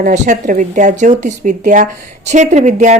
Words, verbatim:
नक्षत्र विद्या, ज्योतिष विद्या, क्षेत्र विद्या,